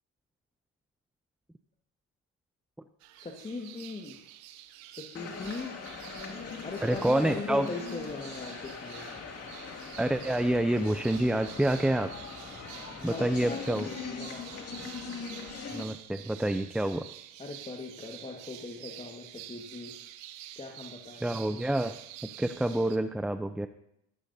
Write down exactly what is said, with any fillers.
सची जी, सची जी। अरे अरे कौन है, कौन है, क्या इतनी हो? सही से बोलेंगे आपके सामने। अरे आइए आइए भूषण जी, आज भी आ गए आप। बताइए अब क्या नमस्कार हो। जी, नमस्कार। नमस्ते, बताइए क्या हुआ। अरे बड़ी गड़बड़ हो गई है गाँव में सची जी, क्या हम बताएं क्या हो आपको। गया? अब किसका बोरवेल खराब हो गया?